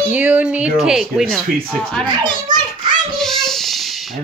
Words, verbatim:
You need Girls cake. We know. Sweet sixteen. Oh, I don't